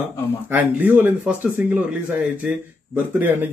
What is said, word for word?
And லியோல இருந்து first சிங்கிளும் release ஆயிடுச்சு. Birthday அன்னைக்கு